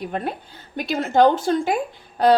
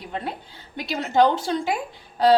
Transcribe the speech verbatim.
ఇవ్వండి. మీకు ఏమైనా డౌట్స్ ఉంటే